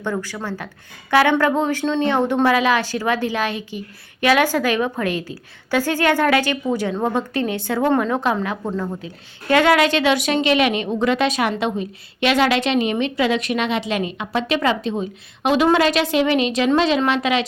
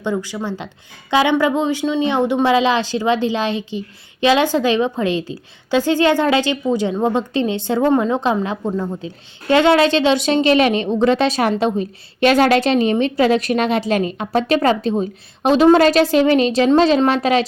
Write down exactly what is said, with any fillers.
वृक्ष म्हणतात, कारण प्रभू विष्णूंनी औदुंबराला आशीर्वाद दिला आहे की याला सदैव फळे येतील. तसेच या झाडाचे पूजन व भक्तीने सर्व मनोकामना पूर्ण होतील. या झाडाचे दर्शन केल्याने उग्रता शांत होईल. या झाडाच्या नियमित प्रदक्षिणा घातल्याने अपत्य प्राप्ती होईल. औदुंबराच्या सेवेने जन्मजन्मांतराचे